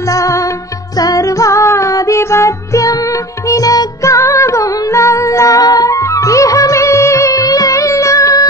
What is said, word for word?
സർവാധിപത്യം നിനക്കാകും നല്ല